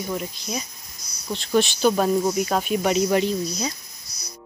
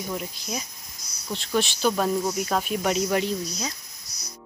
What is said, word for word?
हो रखी है। कुछ कुछ तो बंद गोभी काफ़ी बड़ी बड़ी हुई है।